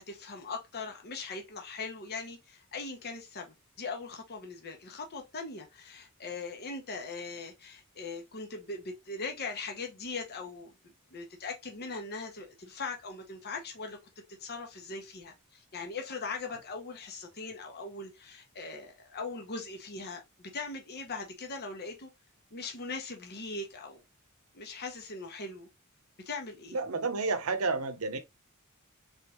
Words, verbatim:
هتفهم أكتر، مش هيطلع حلو، يعني أيًا كان السبب، دي أول خطوة بالنسبة لك. الخطوة التانية آآ أنت آآ آآ كنت ب بتراجع الحاجات ديّة أو بتتأكد منها إنها ت تنفعك أو ما تنفعكش والّا كنت بتتصرّف إزاي فيها؟ يعني افرض عجبك أول حصتين أو أول آآ أول جزء فيها، بتعمل إيه بعد كده لو لقيته مش مناسب ليك أو مش حاسس إنه حلو، بتعمل إيه؟ لأ، ما دام هي حاجة مجانية